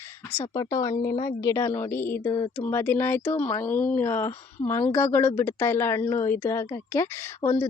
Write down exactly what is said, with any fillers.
ಸಪೋಟ ಹಣ್ಣಿನ ಗಿಡ ನೋಡಿ, ಇದು ತುಂಬ ದಿನ ಆಯಿತು. ಮಂಗ ಮಂಗಗಳು ಬಿಡ್ತಾ ಇಲ್ಲ ಹಣ್ಣು ಇದಾಗಕ್ಕೆ. ಒಂದು